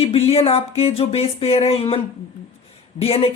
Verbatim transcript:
billion आपके जो base pair हैं ह्यूमन डीएनए